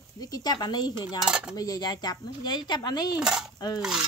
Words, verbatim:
Vì cái chắp anh đi kìa nhà, bây giờ già chắp nó, giấy chắp anh đi. Ừ.